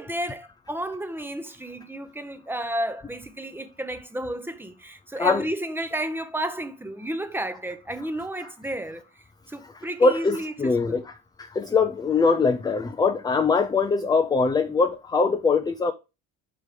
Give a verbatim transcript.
they're on the main street. You can uh, basically, it connects the whole city. So And every single time you're passing through, you look at it and you know it's there. So pretty what is easily doing accessible. like it's not not like that. What uh, my point is our point, like what how the politics are